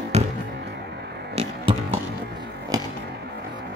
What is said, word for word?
(no speech)